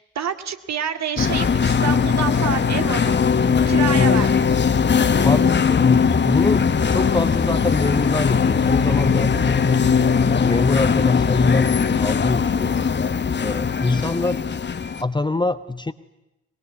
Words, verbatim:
Daha küçük bir yerde yaşayıp İstanbul'dan Fatih'e koydum. Kiraya verdim. Bak, bunu çok fazla zaten boğulurlar yapıyor. O zamanlar boğulur arkadaşlarından aldım. İnsanlar atanıma için